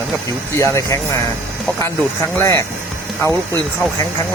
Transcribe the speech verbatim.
มือนกับผิวเจียในแข้งมาเพราะการดูดครั้งแรกเอาลูกปืนเข้าแข้งครั้ง